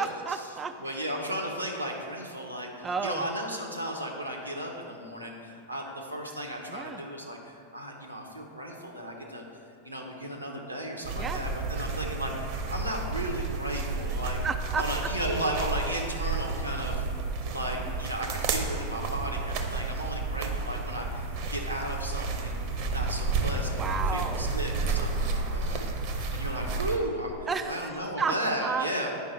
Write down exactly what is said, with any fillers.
Well, yeah, I'm trying to think like restful, like, oh. you know, I know sometimes like when I get up in the morning, I, the first thing I try yeah. to do is like, I, you know, I feel grateful that I get to, you know, begin another day or something yeah. like that. And I think like, I'm not really grateful, like, uh, you know, like on my internal kind of, like, you know, I feel my body kind of thing. I'm only grateful like when I get out of something not so pleasant. Wow. You're like, woo, I don't know that. Yeah.